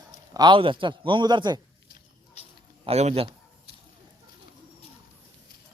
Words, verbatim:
आओ उधर, चल घूम उधर से आगे मत जा।